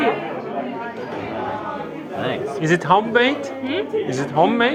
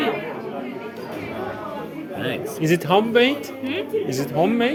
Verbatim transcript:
Thanks. Is it homemade? Hmm? Is it homemade?